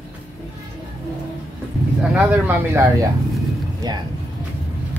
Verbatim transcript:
It's another mammillaria. Yan.